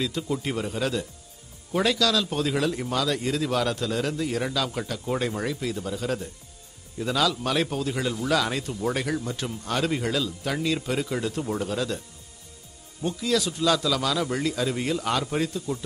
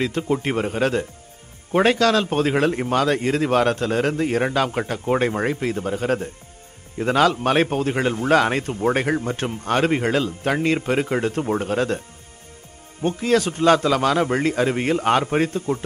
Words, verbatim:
கொட்டி வருகிறது. கொடைக்கானல் பகுதிகளில் இம்மாத இறுதி வாரத்திலிருந்து இரண்டாம் கட்ட கோடை மழை பெய்து வருகிறது. இதனால் மலைப்பகுதிகளில் உள்ள அனைத்து ஓடைகள் மற்றும் அருவிகளில் தண்ணீர் பெருக்கெடுத்து ஓடுகிறது. முக்கிய சுற்றுலா தலமான வெள்ளி அருவியில் ஆர்ப்பரித்து கொட்டும்